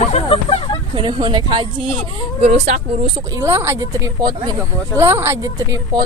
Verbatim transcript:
Bener-bener naik haji, gerusak gerusuk hilang aja tripod, hilang aja tripod.